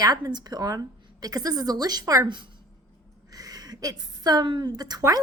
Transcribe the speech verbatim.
admins put on, because this is a Lush farm. It's um the Twilight